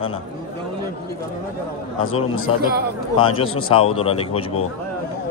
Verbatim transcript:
نه نه از اون نصد و پنجاه ساعت سعود را لیک حجبو